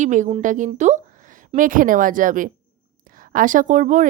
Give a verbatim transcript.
বেগুনটা কিন্তু মেখে নেওয়া যাবে। আশা করব